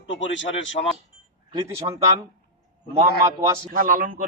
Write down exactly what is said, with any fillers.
পরিসরের সমাজ কৃতি সন্তান মোহাম্মদ ওয়াসিফা লালন করে